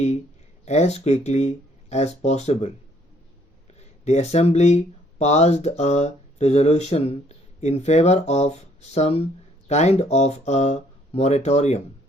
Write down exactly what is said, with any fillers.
as quickly as possible. The Assembly passed a resolution in favor of some kind of a moratorium.